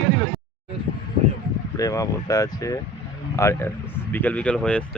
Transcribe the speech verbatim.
প্রেমা বসে আছে আর বিকেল বিকেল হয়ে এসছে।